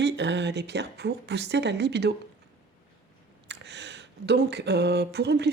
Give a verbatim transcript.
euh, les pierres pour booster la libido. Donc, euh, pour amplifier